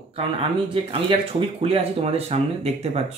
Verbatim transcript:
কারণ আমি যে আমি যে একটা ছবি খুলে আছি তোমাদের সামনে দেখতে পাচ্ছ,